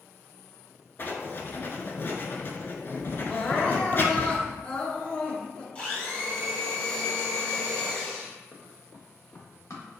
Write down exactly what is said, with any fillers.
(no speech)